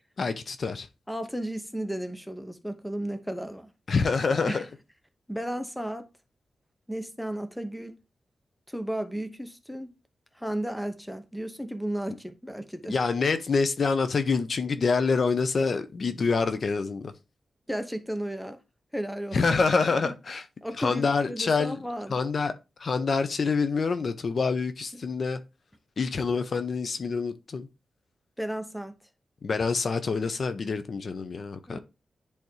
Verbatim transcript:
Belki tutar. Altıncı hissini denemiş oluruz. Bakalım ne kadar var. Beren Saat, Neslihan Atagül, Tuğba Büyüküstün, Hande Erçel. Diyorsun ki bunlar kim? Belki de. Ya net Neslihan Atagül, çünkü diğerleri oynasa bir duyardık en azından. Gerçekten o ya. Helal olsun. Hande Akıbiyeli Erçel, desem vardı. Hande, Hande Erçel'i bilmiyorum da Tuğba Büyüküstün'de ilk hanımefendinin ismini unuttum. Beren Saat. Beren Saat oynasa bilirdim canım ya o kadar.